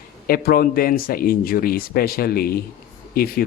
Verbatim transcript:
eh prone din sa injury, especially if you